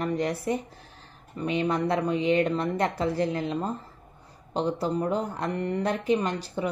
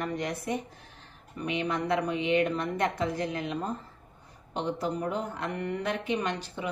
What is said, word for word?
చేసి మేమందరము ఏడు మంది అక్కల చెల్లెళ్ళము, ఒక తమ్ముడు, అందరికీ మంచి